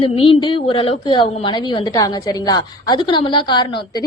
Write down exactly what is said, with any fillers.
மீண்டு ஓரளவுக்கு அவங்க மனைவி வந்துட்டாங்க. சரிங்களா, அதுக்கு நம்ம தான் காரணம்.